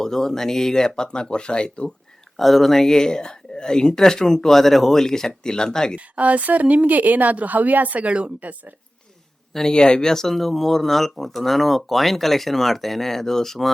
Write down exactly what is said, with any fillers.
ಹೌದು, ನನಗೀಗ ಎಪ್ಪತ್ನಾಲ್ಕು ವರ್ಷ ಆಯಿತು. ಆದರೂ ನನಗೆ ಇಂಟ್ರೆಸ್ಟ್ ಉಂಟು, ಆದರೆ ಹೋಗಲಿಕ್ಕೆ ಶಕ್ತಿ ಇಲ್ಲ ಅಂತ ಆಗಿದೆ. ಸರ್, ನಿಮಗೆ ಏನಾದರೂ ಹವ್ಯಾಸಗಳು ಉಂಟಾ ಸರ್? ನನಗೆ ಹವ್ಯಾಸ ಒಂದು ಮೂರು ನಾಲ್ಕು ಉಂಟು. ನಾನು ಕಾಯಿನ್ ಕಲೆಕ್ಷನ್ ಮಾಡ್ತೇನೆ. ಅದು ಸುಮಾರು